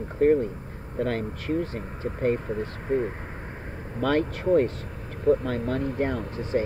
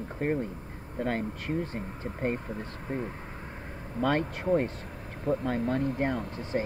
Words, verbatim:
clearly that I am choosing to pay for this food. My choice to put my money down, to say,